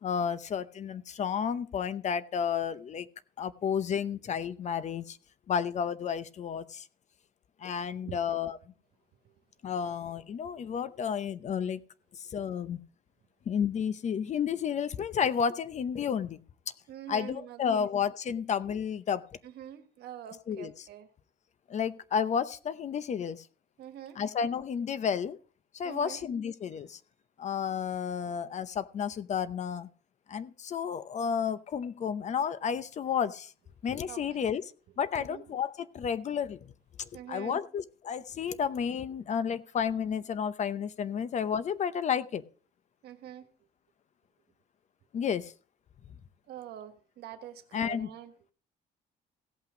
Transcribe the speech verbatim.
uh, certain and strong point that uh, like opposing child marriage. Balika Vadhu I used to watch, and uh, uh, you know what uh, uh, like so Hindi se- Hindi serials means I watch in Hindi only. I don't Mm-hmm. uh, Okay. watch in Tamil dubbed Mm-hmm. Oh, okay, serials. okay. Like I watch the Hindi serials Mm-hmm. as I know Hindi well, so I watch Mm-hmm. Hindi serials. Uh, as Sapna Sudarna and so uh, Kumkum and all. I used to watch many Okay. serials, but I don't Mm-hmm. watch it regularly. I watch Mm-hmm. this. I see the main uh, like five minutes and all five minutes, ten minutes. I watch it, but I like it. Mm-hmm. Yes, Oh, that is cool. and And